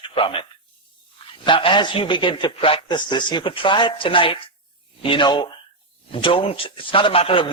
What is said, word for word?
from it. Now, as you begin to practice this, you could try it tonight. You know, don't, it's not a matter of